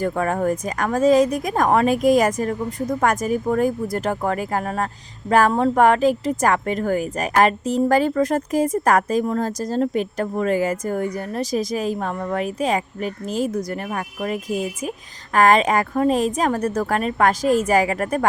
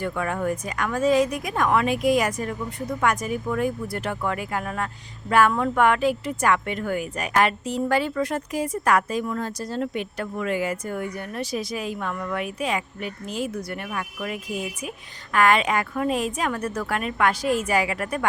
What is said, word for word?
পুজো করা হয়েছে। আমাদের এই দিকে না অনেকেই আছে এরকম শুধু পাঁচালি পরেই পুজোটা করে, কেননা ব্রাহ্মণ পাওয়াটা একটু চাপের হয়ে যায়। আর তিনবারই প্রসাদ খেয়েছি, তাতেই মনে হচ্ছে যেন পেটটা ভরে গেছে। ওই জন্য শেষে এই মামা বাড়িতে এক প্লেট নিয়েই দুজনে ভাগ করে খেয়েছি। আর এখন এই যে আমাদের দোকানের পাশে এই জায়গাটাতে